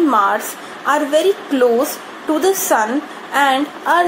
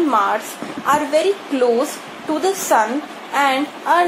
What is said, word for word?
Mars are very close to the Sun and are